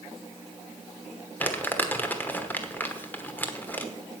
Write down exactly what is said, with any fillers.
(no speech)